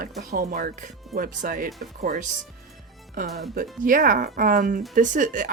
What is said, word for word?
like the Hallmark website, of course. Uh, but yeah, um, this is,